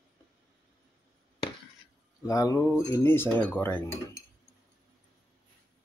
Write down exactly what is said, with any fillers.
Lalu ini saya goreng.